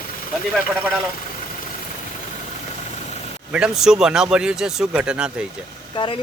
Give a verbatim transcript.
બંદી ભાઈ ફટાફટ હાલો. મેડમ શું બનાવ બન્યું છે, શું ઘટના થઈ છે?